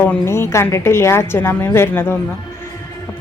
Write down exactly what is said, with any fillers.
ഉണ്ണി കണ്ടിട്ടില്ല, അച്ഛനമ്മയും വരുന്നതൊന്നും.